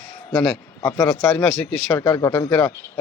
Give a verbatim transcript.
জানে আপনারা চার মাসে কি সরকার গঠন করে